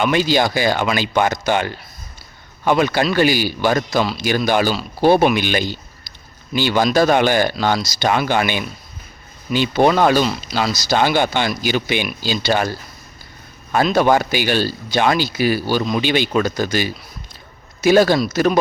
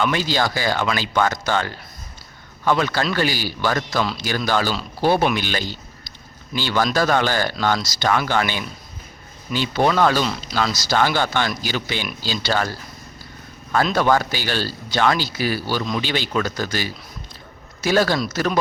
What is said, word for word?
அமைதியாக அவனை பார்த்தாள். அவள் கண்களில் வருத்தம் இருந்தாலும் கோபம் இல்லை. நீ வந்ததால நான் ஸ்ட்ராங்கானேன், நீ போனாலும் நான் ஸ்ட்ராங்காக தான் இருப்பேன் என்றாள். அந்த வார்த்தைகள் ஜானிக்கு ஒரு முடிவை கொடுத்தது. திலகன் திரும்ப